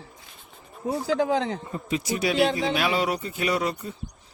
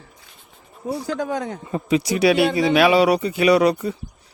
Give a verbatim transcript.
ஊக்கு சட்டை பாருங்க பிச்சுக்கிட்டே அடிக்குது. மேலே ஒரு ரோக்கு கீழே ஒரு ரோக்கு